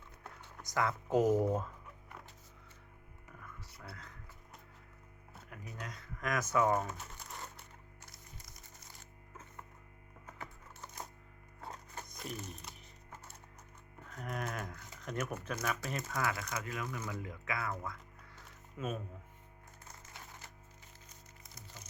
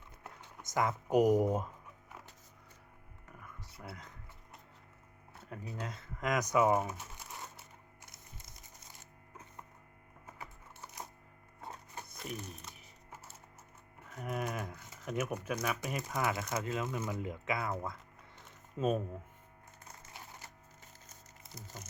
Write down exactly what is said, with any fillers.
ซาบโกอันนี้นะห้าซองสี่ห้าอันนี้ผมจะนับไม่ให้พลาดแล้วคราวที่แล้วมันมันเหลือเก้าว่ะงงสอง